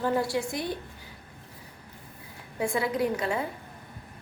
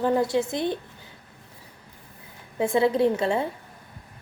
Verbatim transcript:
Colour వచ్చేసి పెసర green colour.